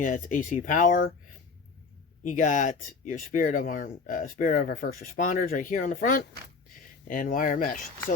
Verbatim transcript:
That's A C power. You got your spirit of our uh, spirit of our first responders right here on the front, and wire mesh. So